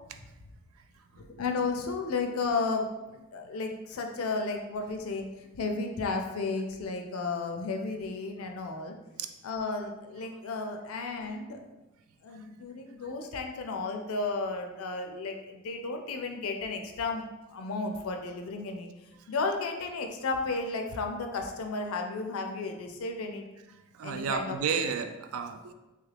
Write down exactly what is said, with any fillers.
And also like uh like such a like what we say heavy traffics, like uh heavy rain and all, uh like uh and uh, during those times and all, the uh, like they don't even get an extra am- amount for delivering any. They all get any extra paid like from the customer. Have you have you received any Uh, any yeah, kind of they uh,